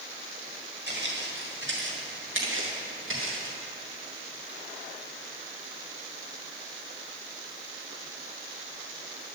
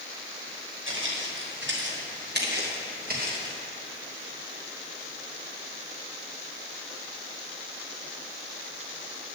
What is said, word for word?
(no speech)